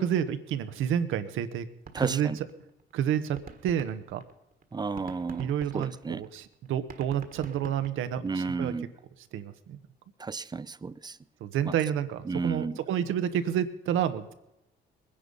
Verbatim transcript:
崩れると一気になんか自然界の生態崩れちゃ崩れちゃってなんかいろいろとなんかこう、ね、ど, どうなっちゃうんだろうなみたいな心配は結構していますね。なんか確かにそうです。そう全体のなんか、まあ、そこの、うん、そこの一部だけ崩れたらもう